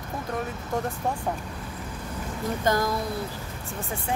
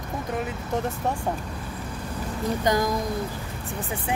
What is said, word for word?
controle de toda a situação. Então, se você